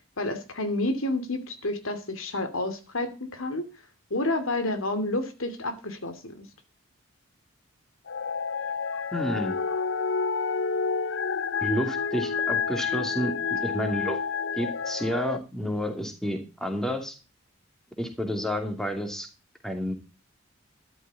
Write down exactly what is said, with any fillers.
Weil es kein Medium gibt, durch das sich Schall ausbreiten kann, oder weil der Raum luftdicht abgeschlossen ist. Hm. Luftdicht abgeschlossen. Ich meine, Luft gibt's ja, nur ist die anders. Ich würde sagen, weil es kein